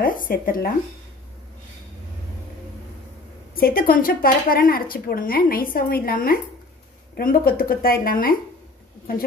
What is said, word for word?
சேர்த்துடலாம். சேர்த்து கொஞ்சம் பரபரன்னு அரைச்சி போடுங்க. நைஸாகவும் இல்லாமல் ரொம்ப கொத்து கொத்தாக இல்லாமல் கொஞ்சம்